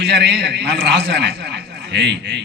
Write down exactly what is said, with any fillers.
పూజారి నాకు రాజానే.